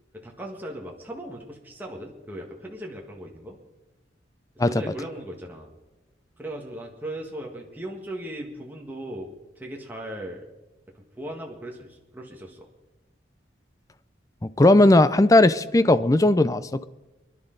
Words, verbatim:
닭가슴살도 막 사 먹으면 조금씩 비싸거든. 그 약간 편의점이나 그런 거 있는 거. 맞아 맞아. 골라 먹는 거 있잖아. 그래가지고 난 그래서 약간 비용적인 부분도 되게 잘 약간 보완하고 그럴 수 있, 그럴 수 있었어. 어, 그러면은 한 달에 식비가 어느 정도 나왔어?